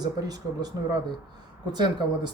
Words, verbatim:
Запорізької обласної ради Куценка Владислава